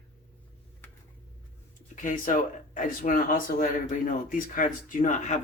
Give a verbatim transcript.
Okay, so I just want to also let everybody know these cards do not have